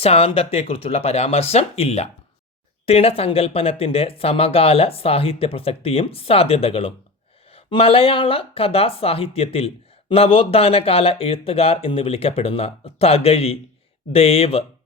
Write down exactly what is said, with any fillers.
ശാന്തത്തെക്കുറിച്ചുള്ള പരാമർശം ഇല്ല. തിണസങ്കല്പനത്തിൻ്റെ സമകാല സാഹിത്യ പ്രസക്തിയും സാധ്യതകളും. മലയാള കഥാ സാഹിത്യത്തിൽ നവോത്ഥാനകാല എഴുത്തുകാർ എന്ന് വിളിക്കപ്പെടുന്ന തകഴി, ദേവ്,